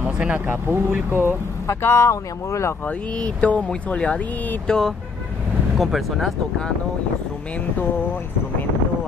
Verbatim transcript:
Estamos en Acapulco. Acá un día muy relajadito, muy soleadito, con personas tocando instrumento, instrumento